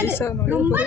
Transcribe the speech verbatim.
Isa, no?